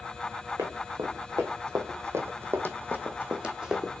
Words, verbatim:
(no speech)